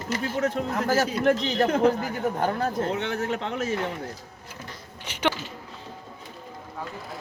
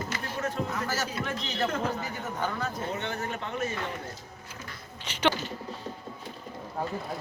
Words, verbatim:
টুপি পরে ছবি আমরা যা তুলেছি যা পোজ দিয়েছি তো ধারণা আছে ওর কাছে দেখলে পাগল হয়ে যাবে আমাদের